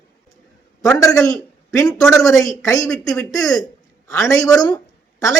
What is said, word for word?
தொண்டர்கள் பின்தொடர்வதை கைவிட்டுவிட்டு அனைவரும் தலை